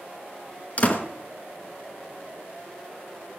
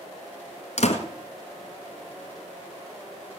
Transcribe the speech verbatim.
(no speech)